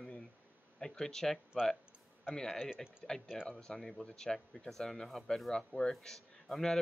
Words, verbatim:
I mean, I could check, but I mean, I, I, I, I was unable to check because I don't know how Bedrock works. I'm not a